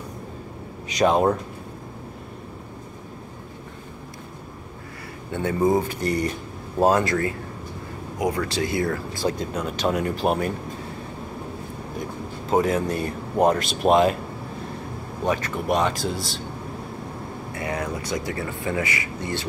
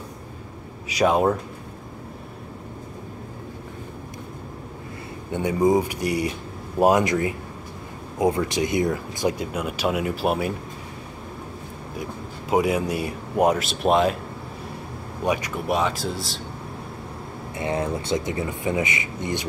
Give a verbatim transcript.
shower. Then they moved the laundry over to here. Looks like they've done a ton of new plumbing. They put in the water supply, electrical boxes, and looks like they're going to finish these